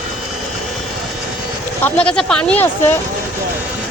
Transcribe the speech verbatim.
আপনার কাছে পানি আছে?